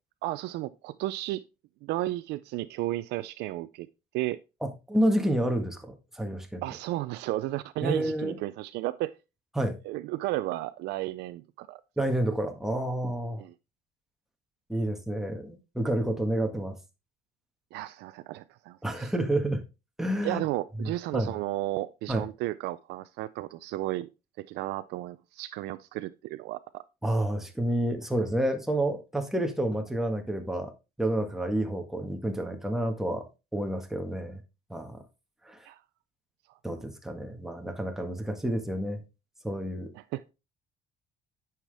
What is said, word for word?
あ、そうですね、もう今年、来月に教員採用試験を受けて、あ、こんな時期にあるんですか？採用試験っあ、て。そうなんですよ。全然え早い時期に教員え、採用試験があって、はい。え受かれば来年度からですね。来年度から。ああ、ええいいですね。受かることを願ってます。いや、すいません、ありがとうございます。いや、でも、リュウさんのそはい。の、ビジョンはい。というか、お話しされたことすごい素敵だなと思います。仕組みを作るっていうのは。ああ、仕組み、そうですね。その、助ける人を間違わなければ、世の中がいい方向に行くんじゃないかなとは思いますけどね。まあ、いや、そうどうですかね。まあ、なかなか難しいですよね。そういう、です。